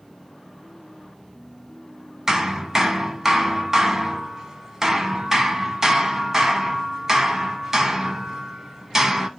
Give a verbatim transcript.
(no speech)